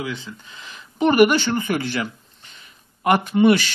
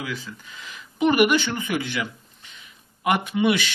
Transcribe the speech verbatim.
Burada da şunu söyleyeceğim. altmış